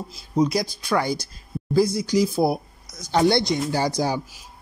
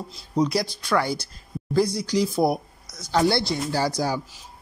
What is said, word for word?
will get tried basically for alleging that uh,